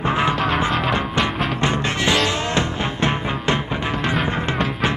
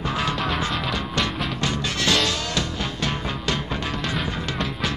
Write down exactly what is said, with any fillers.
(no speech)